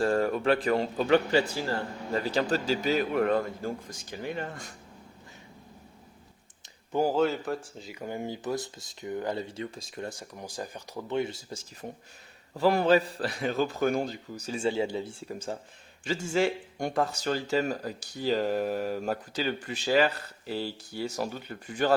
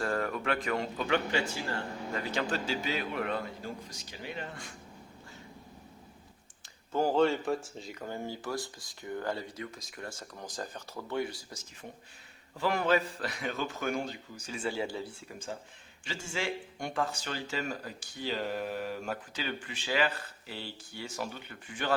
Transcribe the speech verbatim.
euh, au, bloc, au bloc platine, mais avec un peu de D P. Oh là là, mais dis donc, faut se calmer là. Bon, re les potes, j'ai quand même mis pause parce que, à la vidéo parce que là ça commençait à faire trop de bruit, je sais pas ce qu'ils font. Enfin bon bref, reprenons du coup, c'est les aléas de la vie, c'est comme ça. Je disais, on part sur l'item qui euh, m'a coûté le plus cher et qui est sans doute le plus dur à